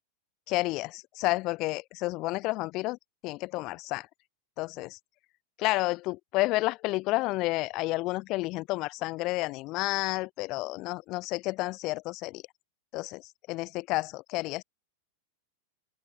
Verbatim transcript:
¿Qué harías? ¿Sabes? Porque se supone que los vampiros tienen que tomar sangre. Entonces, claro, tú puedes ver las películas donde hay algunos que eligen tomar sangre de animal, pero no, no sé qué tan cierto sería. Entonces, en este caso, ¿qué harías?